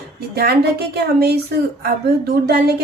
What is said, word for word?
ध्यान रखें कि हमें इस अब दूध डालने के